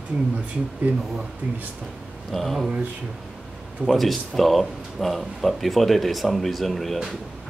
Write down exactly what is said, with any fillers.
I think my feet pain or what, I think it stopped. Uh, I'm not very sure. Totally what is stopped? Uh, but before that, there's some reason, really.